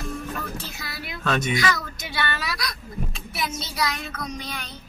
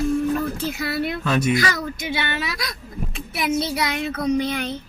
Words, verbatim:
ਰੋਟੀ ਖਾਣੇ ਹਾਂਜੀ ਹਾਂ ਉੱਤੇ ਜਾਣਾ ਚੰਡੀਗੜ੍ਹ ਘੁੰਮੇ ਆਏ